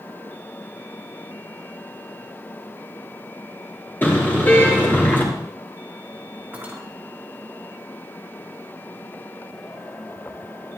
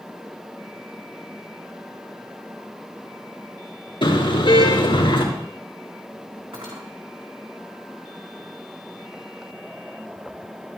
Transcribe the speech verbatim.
(no speech)